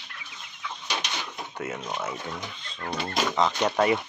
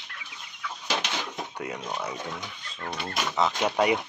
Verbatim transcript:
Ito yan mga idol. So, aakyat tayo.